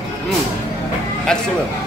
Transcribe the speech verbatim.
Mm. Excellent.